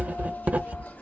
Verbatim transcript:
(no speech)